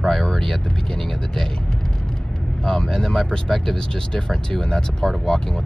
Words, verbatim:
priority at the beginning of the day. Um, and then my perspective is just different too, and that's a part of walking with